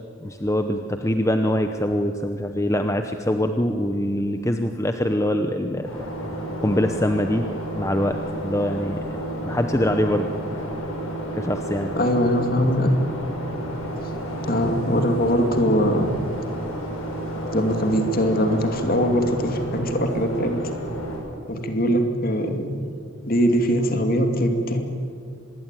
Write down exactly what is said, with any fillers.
مش اللي هو بالتقليدي بقى ان هو هيكسبوا ويكسبوا مش عارف ايه، لا ما عرفش يكسبوا برضه، واللي كسبوا في الاخر اللي هو ال- ال- القنبله السامه دي مع الوقت، اللي هو يعني ما حدش قدر عليه برضه كشخص يعني. أيوة أنا فاهمك أيوة. آه، ورجع برضه آه، لما كان بيتكلم، لما كان في الأول برضه كان في حاجة في الأرك ده بتاعت، كان بيقول لك آه، ليه ليه في ناس أغبياء بتكره